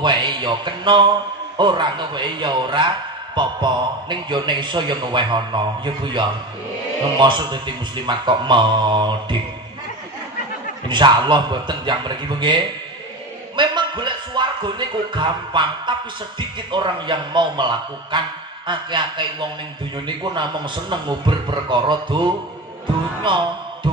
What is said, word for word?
Wae ya kena, ora ngewe ya ora apa-apa. Ning Indonesia ya ngewe ana, ya Bu ya. Maksud dadi muslimat kok modhi. Insyaallah boten yang mriki nggih. Memang golek swarga niku gampang, tapi sedikit orang yang mau melakukan. Akeh-akeh wong ning donya niku namung seneng ngobrol perkara do dunya.